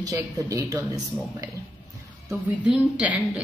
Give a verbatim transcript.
Check the date on this mobile. So within ten days